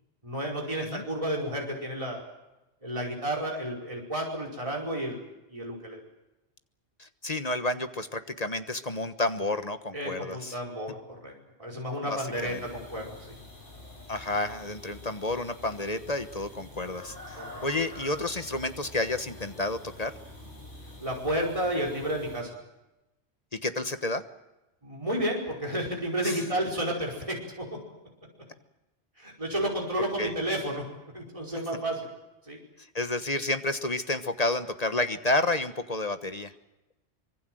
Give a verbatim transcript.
No, no tiene esa curva de mujer que tiene la, la guitarra, el, el cuatro, el charango y el, y el ukelele. Sí, no, el banjo pues prácticamente es como un tambor, ¿no? Con es cuerdas. Un tambor, correcto. Parece más una pandereta con cuerdas, sí. Ajá, entre un tambor, una pandereta y todo con cuerdas. Oye, ¿y otros instrumentos que hayas intentado tocar? La puerta y el timbre de mi casa. ¿Y qué tal se te da? Muy bien, porque el timbre digital suena perfecto. De hecho, lo controlo okay. con mi teléfono, entonces es más fácil. ¿Sí? Es decir, siempre estuviste enfocado en tocar la guitarra y un poco de batería.